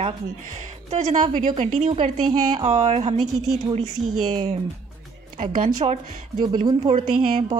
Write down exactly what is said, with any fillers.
हुई। तो जनाब वीडियो कंटिन्यू करते हैं। और हमने की थी थोड़ी सी ये गन शॉट जो बलून फोड़ते हैं,